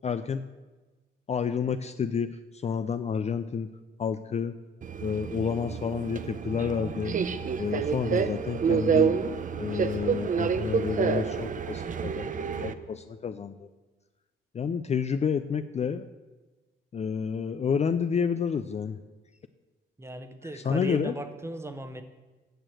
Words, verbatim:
erken ayrılmak istedi. Sonradan Arjantin halkı, eee, olamaz falan diye tepkiler verdi. Příští Eee, sonra da stanice zaten kendi, Muzeum Přestup na eee, linku C. Liberasyon Kupası'nı kazandı, Dünya Kupası'nı kazandı. Yani tecrübe etmekle, eee, öğrendi diyebiliriz yani. Yani bir de Sana kariyerine göre? baktığın zaman